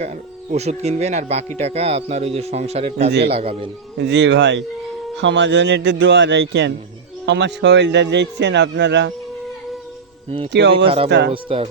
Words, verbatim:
ওষুধ কিনবেন আর বাকি টাকা আপনার ওই যে সংসারের কাজে লাগাবেন। জি ভাই, আমার জন্য একটু দোয়া রাখেন। আমার শরীরটা দেখছেন আপনারা কি অবস্থা।